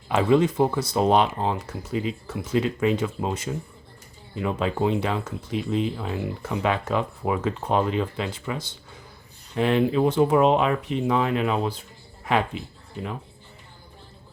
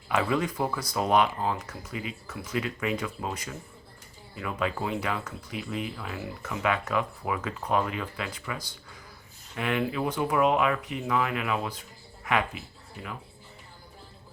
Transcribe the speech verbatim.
I really focused a lot on completed completed range of motion, you know, by going down completely and come back up for a good quality of bench press. And it was overall R P nine, and I was happy, you know.